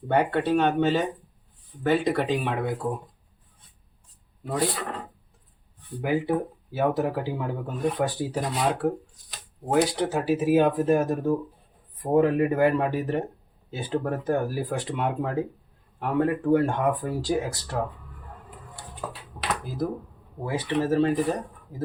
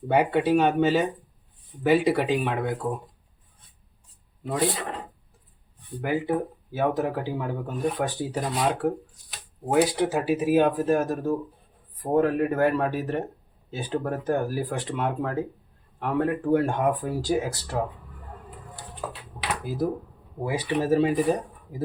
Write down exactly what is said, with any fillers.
Back cutting ಆದಮೇಲೆ belt cutting ಮಾಡಬೇಕು. ನೋಡಿ ಬೆಲ್ಟ್ ಯಾವ ಥರ ಕಟಿಂಗ್ ಮಾಡಬೇಕು ಅಂದರೆ ಫಸ್ಟ್ ಈ ಥರ mark waste thirty three half ಇದೆ, ಅದರದ್ದು ಫೋರಲ್ಲಿ ಡಿವೈಡ್ ಮಾಡಿದರೆ ಎಷ್ಟು ಬರುತ್ತೆ ಅಲ್ಲಿ ಫಸ್ಟ್ ಮಾರ್ಕ್ ಮಾಡಿ, ಆಮೇಲೆ two and half inch extra. ಇದು ವೇಸ್ಟ್ ಮೆಜರ್ಮೆಂಟ್ ಇದೆ.